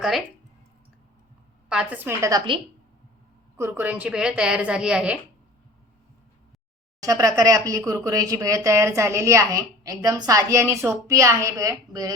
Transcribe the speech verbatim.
करे पाचच मिनिटात आपली कुरकुऱ्यांची भेळ तयार झाली आहे। अशा प्रकारे आपली कुरकुऱ्याची भेळ तयार झालेली आहे। एकदम साधी आणि सोपी आहे भेळ भेळ